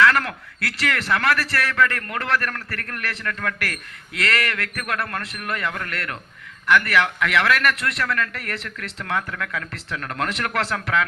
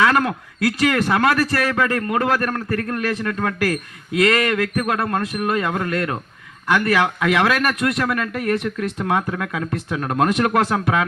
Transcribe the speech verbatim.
జ్ఞానము ఇచ్చి సమాధి చేయబడి మూడవ దినమున తిరిగి లేచినటువంటి ఏ వ్యక్తి కూడా మనుషుల్లో ఎవరు లేరు. అది ఎవరైనా చూసామనంటే యేసుక్రీస్తు మాత్రమే కనిపిస్తున్నాడు. మనుషుల కోసం ప్రాణం